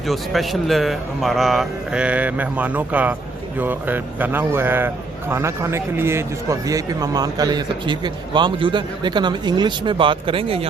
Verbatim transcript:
जो स्पेशल हमारा मेहमानों का जो बना हुआ है खाना खाने के लिए, जिसको वीआईपी मेहमान कह लें या तबशीर के, वहाँ मौजूद है। लेकिन हम इंग्लिश में बात करेंगे यहाँ